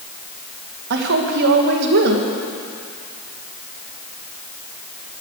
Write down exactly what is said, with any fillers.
I hope he always will.